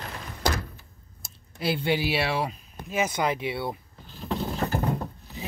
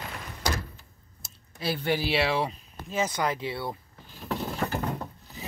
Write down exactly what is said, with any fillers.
a video. Yes, I do.